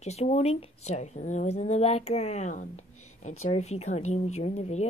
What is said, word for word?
Just a warning, sorry for the noise in the background, and sorry if you can't hear me during the video.